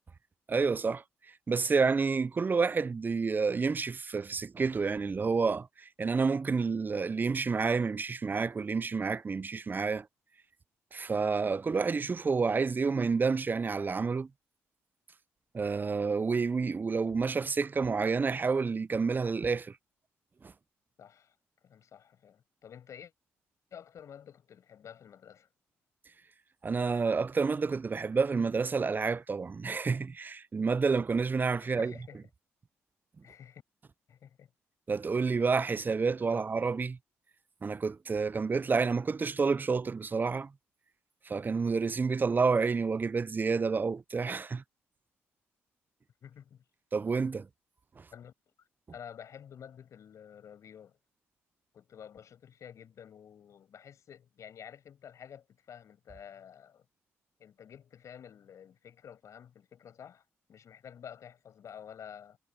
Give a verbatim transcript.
ايوه صح. بس يعني كل واحد ي- يمشي في في سكته، يعني اللي هو يعني انا ممكن اللي يمشي معايا ما يمشيش معاك، واللي يمشي معاك ما يمشيش معايا. فكل واحد يشوف هو عايز ايه وما يندمش يعني على اللي عمله. آه وي- وي- ولو مشى في سكة معينة يحاول يكملها للآخر. صح، كلام صح فعلا. طب انت ايه اكتر مادة كنت بتحبها في المدرسة؟ انا اكتر مادة كنت بحبها في المدرسة الالعاب طبعا. المادة اللي ما كناش بنعمل فيها اي حاجة. لا تقول لي بقى حسابات ولا عربي. انا كنت كان بيطلع عيني، انا ما كنتش طالب شاطر بصراحة. فكان المدرسين بيطلعوا عيني واجبات زيادة بقى وبتاع. طب وانت؟ انا انا بحب مادة الرياضيات. كنت ببقى شاطر فيها جدا، وبحس يعني عارف انت الحاجة بتتفهم. انت انت جبت فاهم ال- الفكرة وفهمت الفكرة صح، مش محتاج بقى تحفظ بقى ولا